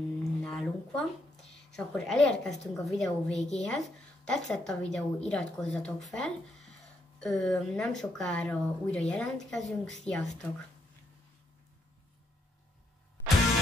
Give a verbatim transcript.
nálunk van. És akkor elérkeztünk a videó végéhez. Tetszett a videó, iratkozzatok fel. Ö, nem sokára újra jelentkezünk. Sziasztok!